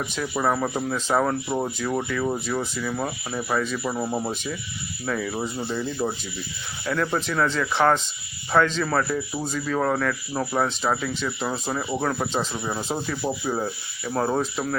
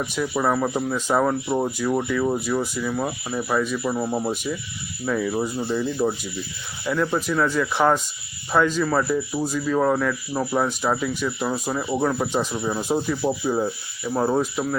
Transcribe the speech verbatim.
છે, પણ આમાં તમને સાવન pro, Jio to, Jio cinema અને ફાઇવ જી પણ આમાં મળશે નહીં, રોજનું ડેઇલી દોઢ જીબી. એને પછીના જે ખાસ ફાઇવ જી માટે ટુ જીબી વાળો નેટનો પ્લાન સ્ટાર્ટિંગ છે ત્રણસો ને ઓગણપચાસ રૂપિયાનો, સૌથી પોપ્યુલર. એમાં રોજ તમને